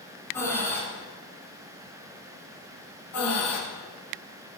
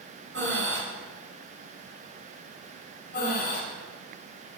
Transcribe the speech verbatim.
(no speech)